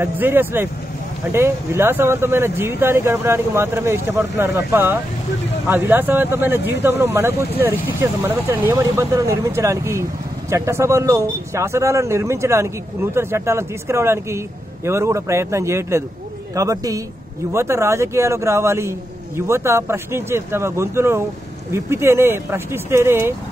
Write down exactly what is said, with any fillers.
Luxurious life అంటే విలాసవంతమైన జీవితాన్ని గడపడానికి మాత్రమే ఇష్టపడుతున్నారు తప్ప ఆ విలాసవంతమైన జీవితంలో మనకు వచ్చిన రిస్ట్రిక్షన్స్, మనకు వచ్చిన నియమ నిబంధనలు నిర్మించడానికి, చట్టసభల్లో శాసనాలను నిర్మించడానికి, నూతన చట్టాలను తీసుకురావడానికి ఎవరు కూడా ప్రయత్నం చేయట్లేదు. కాబట్టి యువత రాజకీయాలకు రావాలి. యువత ప్రశ్నించే తమ గొంతును విప్పితేనే, ప్రశ్నిస్తేనే